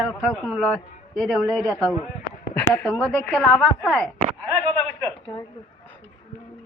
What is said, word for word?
এরকম দেখতে লাভ আছে।